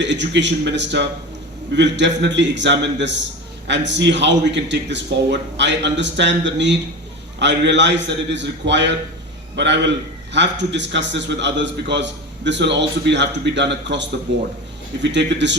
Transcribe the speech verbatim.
The Education Minister, we will definitely examine this and see how we can take this forward. I understand the need, I realize that it is required, but I will have to discuss this with others because this will also be have to be done across the board. If we take the decision